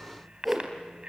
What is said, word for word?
(no speech)